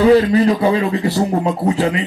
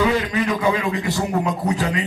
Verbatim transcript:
Heri nino kawero kiki sungu makucha ni